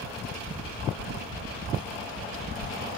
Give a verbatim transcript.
(no speech)